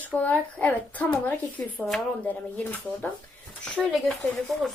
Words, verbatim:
olarak evet tam olarak iki yüz soru var. on deneme yirmi sorudan. Şöyle gösterecek olursak